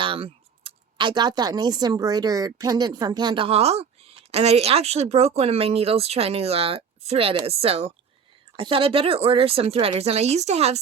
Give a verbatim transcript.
um, I got that nice embroidered pendant from Panda Hall, and I actually broke one of my needles trying to uh, thread it, so I thought I better order some threaders. And I used to have